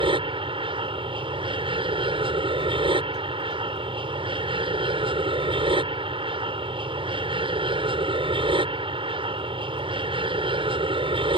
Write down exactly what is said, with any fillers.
(no speech)